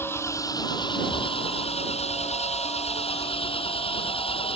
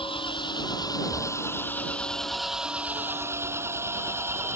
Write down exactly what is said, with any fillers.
(no speech)